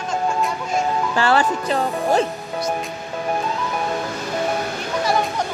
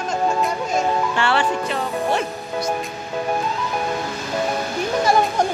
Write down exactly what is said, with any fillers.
Tawa si Chok. Uy!